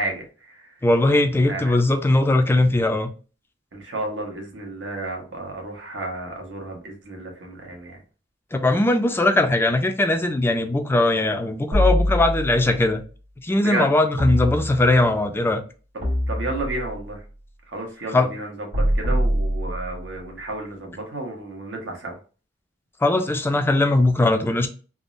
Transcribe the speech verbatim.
حاجة. والله انت جبت آه، بالظبط النقطة اللي بتكلم فيها. اه إن شاء الله بإذن الله أبقى أروح أزورها بإذن الله في يوم من الأيام يعني. طب عموما بص اقول لك على حاجة، انا كده كده نازل يعني بكرة، يعني او بكرة او بكرة بعد العشاء كده، تيجي ننزل مع بجد. بعض نظبطوا سفرية مع بعض، ايه رأيك؟ طب, طب يلا بينا والله. خلاص يلا خ- بينا نظبط كده و... و... ونحاول نظبطها ون- ونطلع سوا. خلاص قشطة، انا هكلمك بكرة على طول، قشطة.